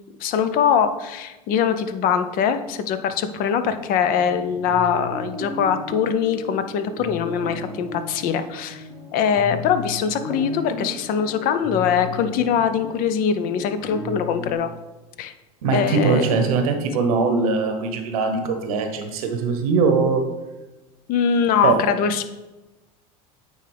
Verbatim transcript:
Sono un po', diciamo, titubante se giocarci oppure no, perché eh, la- il gioco a turni, il combattimento a turni non mi ha mai fatto impazzire. Eh, però ho visto un sacco di YouTuber che ci stanno giocando e continua ad incuriosirmi, mi sa che prima o poi me lo comprerò. Ma è tipo, cioè, Eh, secondo te è tipo LOL, quei giochi là, League of Legends, cose così, o... No, credo Cioè, che